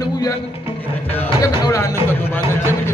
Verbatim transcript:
wuyan ya ka daura hannun ka to ba zan ce